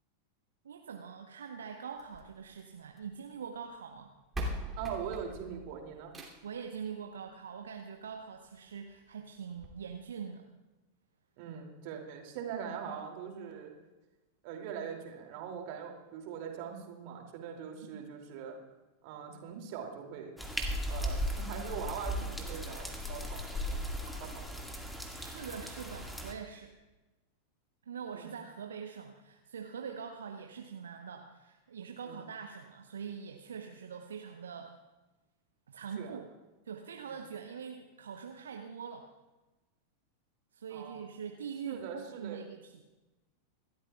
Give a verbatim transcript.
你怎么看待高考这个事情啊？你经历过高考吗？啊，我有经历过，你呢？我也经历过高考，我感觉高考其实还挺严峻的。嗯，对对，现在感觉好像都是呃越来越卷。然后我感觉，比如说我在江苏嘛，真的就是就是嗯、呃从小就会呃还是个娃娃头就会讲高考，高考。是的，是的，我也是，因为我是在河北省，所以河北高考也是挺难的，也是高考大省嘛，所以也确实是都非常的残卷。酷，就非常的卷，因为考生太多了，所以这也哦，是地域是的，是公民的一个的，题。